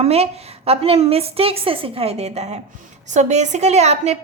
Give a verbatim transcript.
हमें अपने मिस्टेक से सिखाई देता है। सो बेसिकली आपने